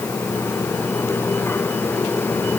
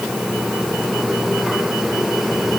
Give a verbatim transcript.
(no speech)